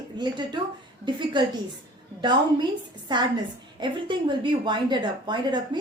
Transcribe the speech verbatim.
related to difficulties. Down means sadness. Everything will be winded up. Winded up means